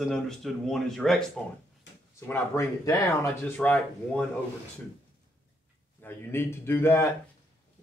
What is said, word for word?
and understood one is your exponent. So when I bring it down, I just write one over two. Now you need to do that